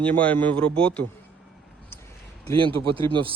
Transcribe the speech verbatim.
Знімаємо в роботу. Клієнту потрібно все.